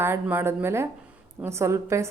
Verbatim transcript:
add ಮಾಡಿದ್ಮೇಲೆ ಸ್ವಲ್ಪ